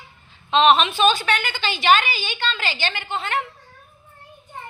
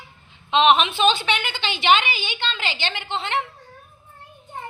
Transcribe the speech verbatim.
हाँ हम सॉक्स पहनने तो कहीं जा रहे हैं, यही काम रह गया मेरे को है ना।